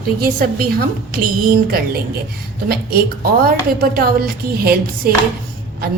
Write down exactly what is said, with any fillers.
तो ये सब भी हम क्लीन कर लेंगे। तो मैं एक और पेपर टॉवल की हेल्प से